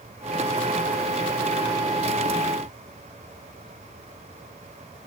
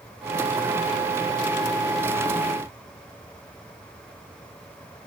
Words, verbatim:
(no speech)